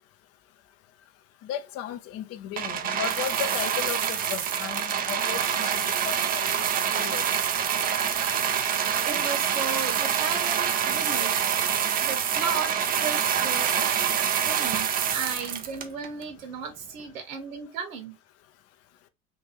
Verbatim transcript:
That sounds intriguing. What was the title of that one? I'm always in the book of It was called The Silent Witness. The plot was so tense. I genuinely did not see the ending coming.